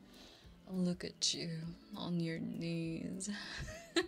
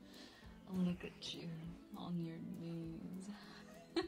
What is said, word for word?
I'll look at you on your knees.